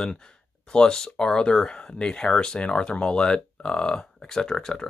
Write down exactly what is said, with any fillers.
plus our other Nate Harrison, Arthur Mollett, uh, et cetera, et cetera.